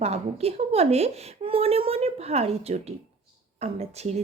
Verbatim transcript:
বাবু কেহ বলে মনে মনে ভারী চটি। আমরা ছেড়ে